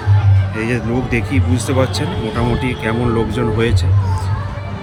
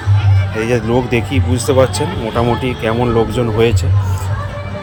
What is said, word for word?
এই যে লোক দেখি বুঝতে পারছেন মোটামুটি কেমন লোকজন হয়েছে।